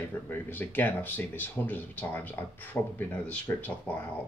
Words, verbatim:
Favourite movies. Again, I've seen this hundreds of times. I probably know the script off by heart.